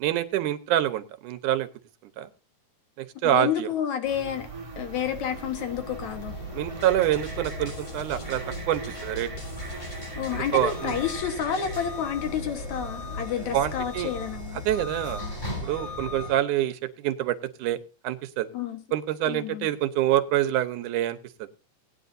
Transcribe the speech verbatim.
నేనైతే మింత్రాలో కొంటా. మింత్రాలో ఎక్కువ తీసుకుంటా. నెక్స్ట్ ఎందుకు అజియో. అదే వేరే ప్లాట్‌ఫార్మ్స్ ఎందుకు కాదు? మింత్రాలో ఎందుకో నాకు కొన్ని కొన్ని సార్లు అక్కడ తక్కువ అనిపిస్తది రేట్. ఓహ్! అంటే ఎందుకో నువ్వు హ్మ్. ప్రైస్ చూస్తావా? లేకపోతే క్వాంటిటీ చూస్తావా? అది డ్రెస్ క్వాంటిటీ కావచ్చు ఏదైనా. అదే గదా! ఇప్పుడు కొన్ని కొన్ని సార్లు ఈ షర్ట్‌కి ఇంత పెట్టొచ్చులే అనిపిస్తది. హ్మ్. కొన్ని కొన్ని సార్లు హ్మ్. ఏంటంటే ఇది కొంచెం ఓవర్ ప్రైస్ లాగా ఉందిలే అనిపిస్తది.